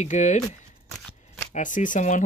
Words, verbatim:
Good. I see someone